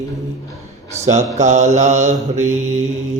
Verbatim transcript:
Sakala Hri